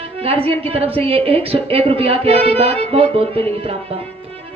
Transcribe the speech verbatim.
Guardian की तरफ से ये एक एक रुपया के आशीर्वाद बहुत बहुत पहले ही प्राप्त।